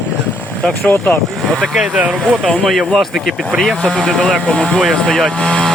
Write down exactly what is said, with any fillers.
Так що отак, отаке йде робота, воно є власники підприємства, тут недалеко, воно двоє стоять.